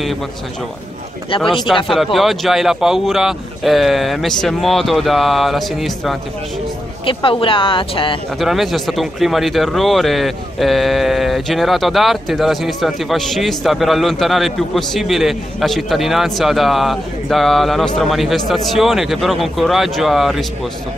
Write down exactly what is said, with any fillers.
Ponte San Giovanni. La nonostante la pioggia e la paura eh, messa in moto dalla sinistra antifascista. Che paura c'è? Naturalmente c'è stato un clima di terrore eh, generato ad arte dalla sinistra antifascista per allontanare il più possibile la cittadinanza da, dalla nostra manifestazione, che però con coraggio ha risposto.